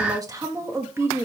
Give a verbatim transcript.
most humble, obedient